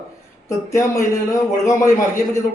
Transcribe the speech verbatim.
तर त्या महिलेनं वडगाव माळी मार्गे म्हणजे